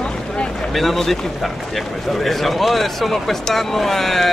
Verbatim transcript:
Me l'hanno detto in tanti, eh, questo, che siamo, oh, sono quest'anno... Eh...